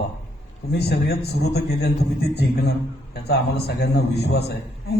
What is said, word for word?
तुम्ही शर्यत सुरू तर केली आणि तुम्ही ती जिंकणार याचा आम्हाला सगळ्यांना विश्वास आहे.